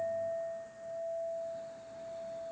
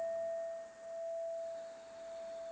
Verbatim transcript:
(no speech)